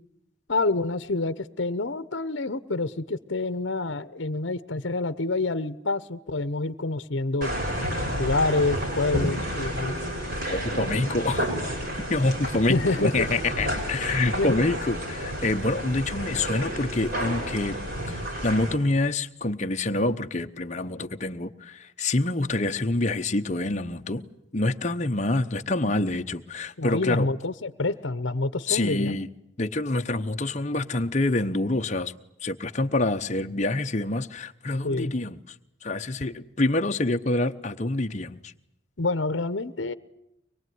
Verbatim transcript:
a alguna ciudad que esté no tan lejos, pero sí que esté en una, en una distancia relativa y al paso podemos ir conociendo lugares, pueblos y demás. México, México, México, México. Eh, bueno, de hecho me suena porque aunque la moto mía es como quien dice nueva porque primera moto que tengo, sí me gustaría hacer un viajecito eh, en la moto. No está de más, no está mal de hecho, No, pero y las claro, motos se prestan, las motos son de viaje. sí, de hecho nuestras motos son bastante de enduro, o sea, se prestan para hacer viajes y demás, pero ¿a dónde Sí. iríamos? O sea, ese sería- primero sería cuadrar a dónde iríamos. Bueno, realmente.